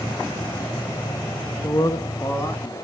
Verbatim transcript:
Tour for